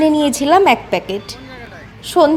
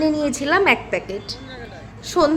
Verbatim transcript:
নিয়েছিলাম এক প্যাকেট।